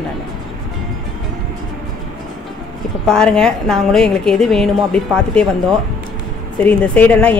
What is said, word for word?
நான் இப்போ பாருங்கள், நாங்களும் எங்களுக்கு எது வேணுமோ அப்படி பார்த்துட்டே வந்தோம். சரி, இந்த சைடெல்லாம்